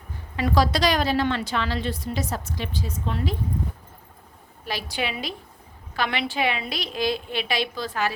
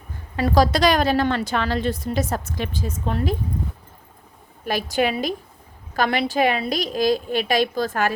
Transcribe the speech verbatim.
and కొత్తగా ఎవరైనా మన ఛానల్ చూస్తుంటే సబ్స్క్రైబ్ చేసుకోండి, లైక్ చేయండి, కమెంట్ చేయండి ఏ ఏ టైప్ సారీ